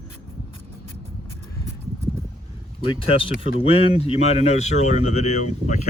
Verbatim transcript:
Leak tested for the wind. You might have noticed earlier in the video, my